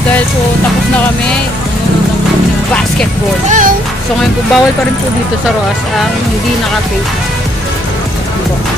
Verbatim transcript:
Dahil po tapos na kami basketball. So ngayon po bawal pa rin po dito sa Roas ang hindi naka-face mask. Diba?